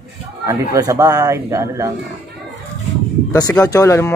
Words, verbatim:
andito sa bahay, nag-ano lang. Tapos ikaw, Cholo,